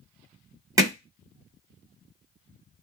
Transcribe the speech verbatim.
(no speech)